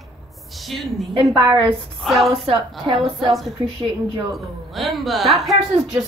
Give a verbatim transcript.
Shouldn't he? Embarrassed, self, self, tell a self-depreciating joke. Kalimba. That person's just